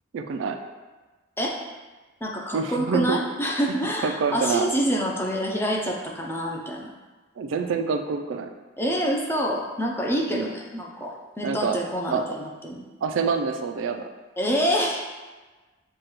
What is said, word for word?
良くない。え、なんかかっこよくない？かっこよあ、くな真実の扉開いちゃったかなみたいな。い。全然かっこよくない。えー、嘘。なんかいいけどね。なんか、名なんか、探偵コナンみたいになってんの。汗ばんでそうでやだ。えー、